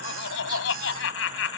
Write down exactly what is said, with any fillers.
(no speech)